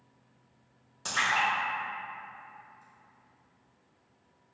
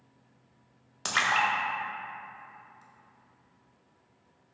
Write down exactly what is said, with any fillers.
(no speech)